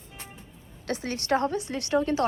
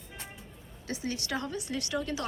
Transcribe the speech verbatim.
এটা স্লিভসটা হবে, স্লিভসটাও কিন্তু